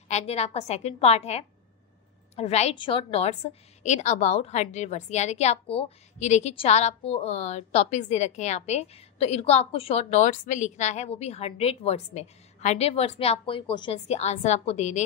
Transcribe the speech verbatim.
And then आपका second part है right short notes in about hundred words, यानी कि आपको ये देखिए चार आपको टॉपिक्स दे रखे हैं यहाँ पे, तो इनको आपको शॉर्ट नोट्स में लिखना है, वो भी हंड्रेड वर्ड्स में। हंड्रेड वर्ड्स में आपको इन क्वेश्चंस के आंसर आपको देने